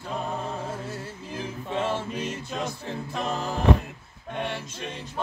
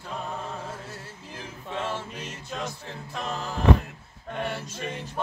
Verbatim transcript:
Time, you found me just in time and changed my